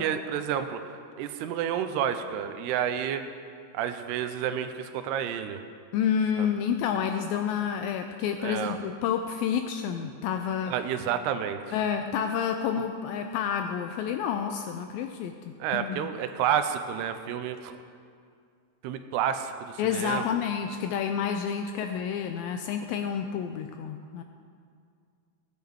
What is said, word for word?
por exemplo, esse filme ganhou uns Oscar, e aí, às vezes, é meio difícil contra ele. Hum, então, aí eles dão uma... É, porque, por é. exemplo, Pulp Fiction tava... Ah, exatamente. É, tava como é, pago. Eu falei, nossa, não acredito. É, porque é clássico, né? Filme... Filme clássico do cinema. Exatamente, que daí mais gente quer ver, né? Sempre tem um público.